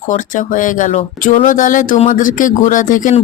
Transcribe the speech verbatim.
খরচা হয়ে গেল। চলো তাহলে তোমাদেরকে ঘোরা থেকে